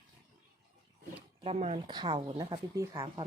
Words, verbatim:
ประมาณเข่านะคะพี่ๆขาความ